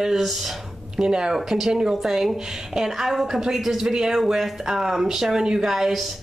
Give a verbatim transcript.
is, you know, continual thing. And I will complete this video with um, showing you guys